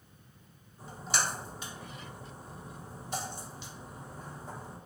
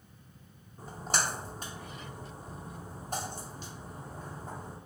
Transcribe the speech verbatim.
(no speech)